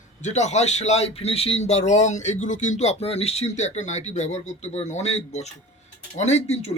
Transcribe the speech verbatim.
যেটা হয় সেলাই, ফিনিশিং বা রং, এগুলো কিন্তু আপনারা নিশ্চিন্তে একটা নাইটি ব্যবহার করতে পারেন অনেক বছর, অনেক দিন চলে